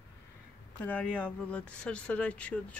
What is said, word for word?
Bu kadar yavruladı. Sarı sarı açıyordu.